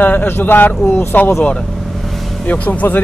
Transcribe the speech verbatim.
ajudar o Salvador. Eu costumo fazer